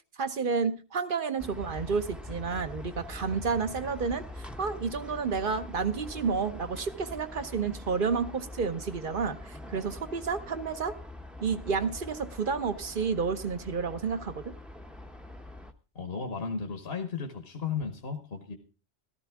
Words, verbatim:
사실은 환경에는 조금 안 좋을 수 있지만 우리가 감자나 샐러드는 아, 이 정도는 내가 남기지 뭐 라고 쉽게 생각할 수 있는 저렴한 코스트의 음식이잖아. 그래서 소비자, 판매자 이 양측에서 부담 없이 넣을 수 있는 재료라고 생각하거든. 어, 너가 말한 대로 사이드를 더 추가하면서 거기에